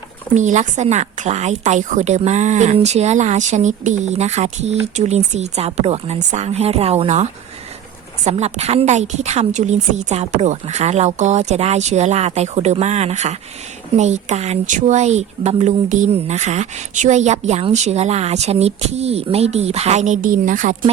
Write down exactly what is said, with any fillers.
มีลักษณะคล้ายไตโคเดอร์มาเป็นเชื้อราชนิดดีนะคะที่จุลินทรีย์จาวปลวกนั้นสร้างให้เราเนาะสำหรับท่านใดที่ทำจุลินทรีย์จาวปลวกนะคะเราก็จะได้เชื้อราไตโคเดอร์มานะคะในการช่วยบำรุงดินนะคะช่วยยับยั้งเชื้อราชนิดที่ไม่ดีภายในดินนะคะ